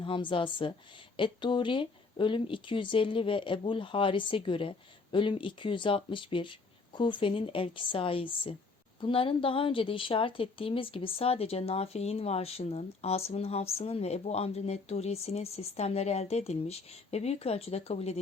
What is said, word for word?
Hamzası. Et-Duri ölüm iki yüz elli ve Ebul Haris'e göre ölüm iki yüz altmış bir. Kufe'nin El-Kisaisi. Bunların daha önce de işaret ettiğimiz gibi sadece Nafi'in Varşı'nın, Asım'ın Hafs'ının ve Ebu Amr'ın Et-Duri'sinin sistemleri elde edilmiş ve büyük ölçüde kabul edilmiş